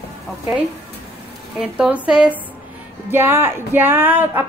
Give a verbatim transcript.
¿ok? Entonces ya, ya